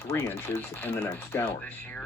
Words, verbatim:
three inches in the next hour.